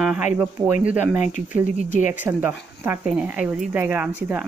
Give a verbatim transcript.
हाइरिबा point दुदा magnetic field की direction दो ताकतेने आई होजी diagram सिदा